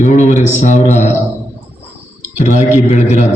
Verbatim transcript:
ಏಳೂವರೆ ಸಾವಿರ ರಾಗಿ ಬೆಳೆದಿರೋ